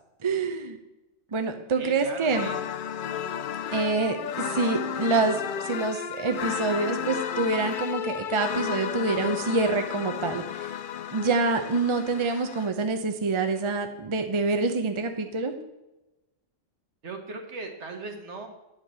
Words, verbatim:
Bueno, ¿tú Sí, crees claro. que eh, si los, si los episodios pues tuvieran como que cada episodio tuviera un cierre como tal, ya no tendríamos como esa necesidad esa de, de ver el siguiente capítulo? Yo creo que tal vez no,